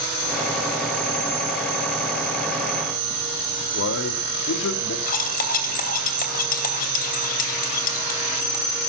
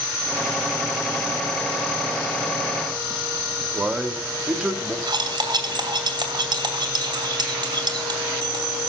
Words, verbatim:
Ouais, une seule, bon.